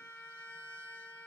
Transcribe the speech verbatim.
(no speech)